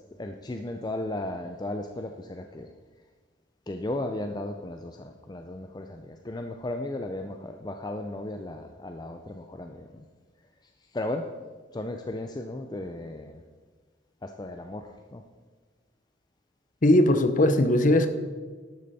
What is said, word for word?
el chisme en toda la, en toda la escuela pues era que, que yo había andado con las, dos, con las dos mejores amigas, que una mejor amiga le había bajado en novia a la, a la otra mejor amiga, ¿no? Pero bueno, son experiencias, ¿no? De, hasta del amor, ¿no? Sí, por supuesto, inclusive es